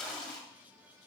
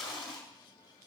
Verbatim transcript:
(no speech)